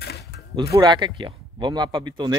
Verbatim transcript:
os buracos aqui, ó. Vamos lá pra bitoneira.